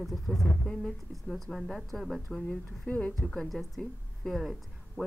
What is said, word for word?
The first payment is not mandatory, but when you need to fill it, you can just fill it.